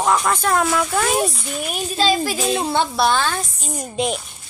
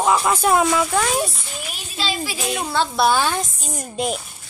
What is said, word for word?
Kasama guys. Hindi, hindi tayo pwedeng lumabas. Hindi.